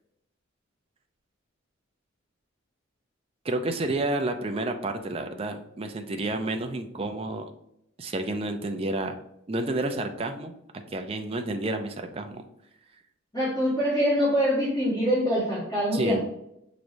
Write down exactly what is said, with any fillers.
Creo que sería la primera parte, la verdad. Me sentiría menos incómodo si alguien no entendiera, no entendiera el sarcasmo, a que alguien no entendiera mi sarcasmo. O sea, tú prefieres no poder distinguir entre el sarcasmo y el... Sí,